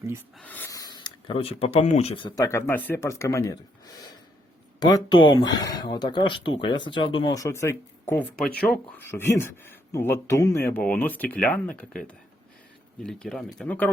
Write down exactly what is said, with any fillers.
лист. Короче, попомучился. Так, одна сепарська монета. Потом, вот такая штука. Я сначала думал, что цей ковпачок, что він, ну, латунный, або воно стеклянная какая-то. Или керамика. Ну, короче.